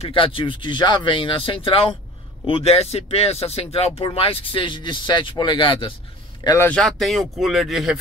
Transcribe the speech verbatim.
aplicativos que já vem na central. O D S P, essa central, por mais que seja de sete polegadas, ela já tem o cooler de